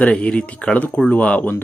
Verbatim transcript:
ಅದರ ಈ ರೀತಿ ಕಳೆದುಕೊಳ್ಳುವ ಒಂದು